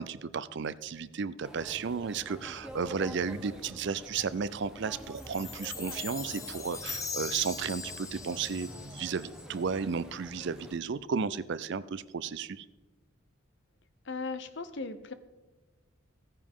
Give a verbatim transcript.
un petit peu par ton activité ou ta passion? Est-ce que, heu, voilà, il y a eu des petites astuces à mettre en place pour prendre plus confiance et pour, heu heu, centrer un petit peu tes pensées vis-à-vis de toi et non plus vis-à-vis des autres? Comment s'est passé un peu ce processus? Heu, je pense qu'il y a eu plein